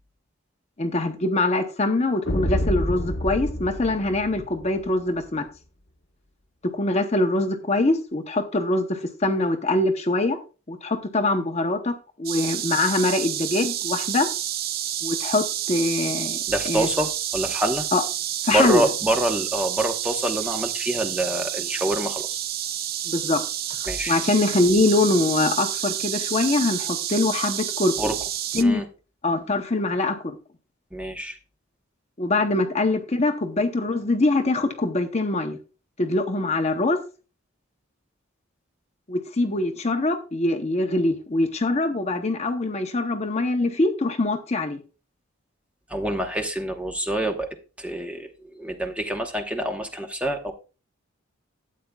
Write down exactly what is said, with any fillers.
أنت هتجيب معلقة سمنة وتكون غاسل الرز كويس، مثلًا هنعمل كوباية رز بسمتي، تكون غاسل الرز كويس وتحط الرز في السمنة وتقلّب شوية، وتحط طبعًا بهاراتك ومعاها مرقة دجاج واحدة، وتحط ده في آآ طاسة والّا في حلة؟ آه، في برّه حلة. برّه ال آه، برّه الطاسة اللي أنا عملت فيها ال الشاورما خلاص. بالضبط، ماشي. وعشان نخلّيه لونه أصفر كده شوية هنحط له حبة كركم، كركم، سِنّة إمم. آه، طرف المعلقة كركم. ماشي. وبعد ما تقلّب كده كوباية الرز دي هتاخد كوبايتين مَيّة، تدلقهم على الرز وتسيبه يتشرّب ي يغلي ويتشرّب، وبعدين أول ما يشرّب المَيّة اللي فيه تروح موطّي عليه. أول ما أحس إن الرُزاية بقت مدملكة مثلًا كده أو ماسكة نفسها أو